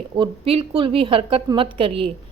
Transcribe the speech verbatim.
और बिल्कुल भी हरकत मत करिए।